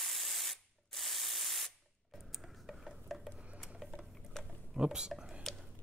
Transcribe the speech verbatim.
Whoops.